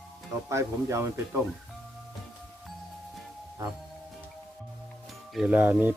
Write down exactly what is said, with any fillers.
ต่อไปผมจะเอามันไปต้มครับเวลานี้